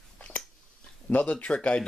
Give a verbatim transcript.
Another trick I